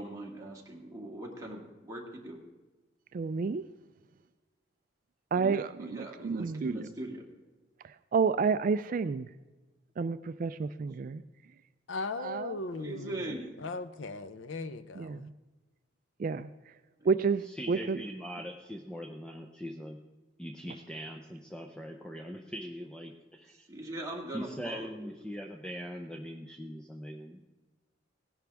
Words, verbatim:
Don't mind asking, wh- what kind of work you do? Oh, me? Oh I yeah, oh yeah, in the mm, studio. Studio. oh I I sing. I'm a professional singer. Oh, Amazing. okay. There you Yeah, go. yeah. Which is which C J is being modest, he's more than that. He's a you teach dance and stuff, right? Choreography. Like She's, yeah, I'm he gonna follow. sang, she has a band. I mean, she's amazing.